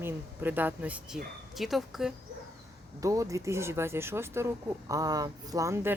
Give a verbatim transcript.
термін придатності тітовки до дві тисячі двадцять шостого року, а фландер